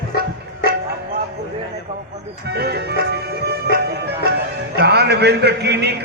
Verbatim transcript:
दानवेंद्र कीनी